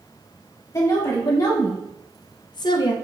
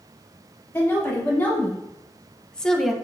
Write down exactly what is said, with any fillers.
then nobody would know me. Sylvia,